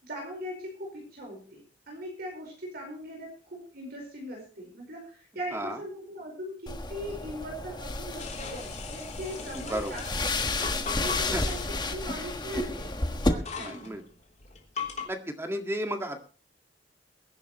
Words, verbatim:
जाणून घ्यायची खूप इच्छा होती आणि मी त्या गोष्टी जाणून घेण्यात खूप इंटरेस्टिंग असते. म्हटलं त्या हां, एपिसोडमधून अजून किती इन्व्हर्सन असू शकतं, याची बरोबर. समज आणि त्याच्यासाठी ती माहिती मिळते. असं नाही, आहे. मिळते. नक्कीच. आणि जे मग